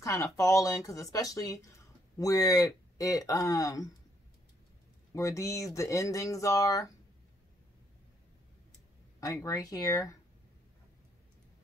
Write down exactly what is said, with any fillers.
kind of falling, because especially where it um where these the endings are, like right here,